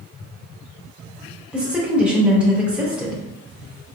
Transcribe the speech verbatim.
This is a condition known to have existed.